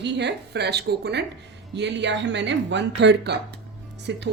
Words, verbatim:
ये है fresh coconut, ये लिया है मैंने वन थर्ड कप से